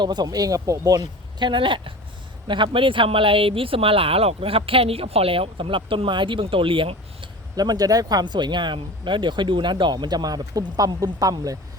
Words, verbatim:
ผสมเองกับโปะบนแค่นั้นแหละนะครับไม่ได้ทำอะไรวิสมาหลาหรอกนะครับแค่นี้ก็พอแล้วสำหรับต้นไม้ที่บางโตเลี้ยงแล้วมันจะได้ความสวยงามแล้วเดี๋ยวค่อยดูนะดอกมันจะมาแบบปุ้มปั้มปุ้มปั้มเลย